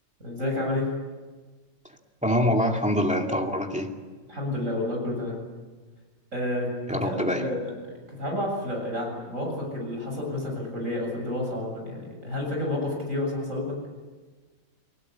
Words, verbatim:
ازيك عامل ايه؟ تمام والله الحمد لله، انت اخبارك ايه؟ الحمد لله والله كله تمام. آه يا كنت رب دايما. آه كنت حابب اعرف لا- يعني مواقفك اللي حصلت مثلا في الكلية او في الدراسة عموما، يعني هل فاكر مواقف كتير مثلا حصلت لك؟